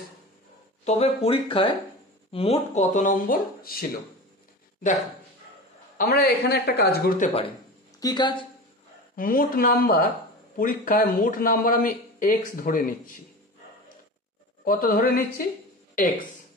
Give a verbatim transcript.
তবে পরীক্ষায় মোট কত নম্বর ছিল? দেখো আমরা এখানে একটা কাজ করতে পারি। কি কাজ? মোট নাম্বার, পরীক্ষায় মোট নাম্বার আমি এক্স ধরে নিচ্ছি। কত ধরে নিচ্ছি? এক্স।